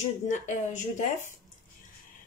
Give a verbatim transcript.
جدنا جداف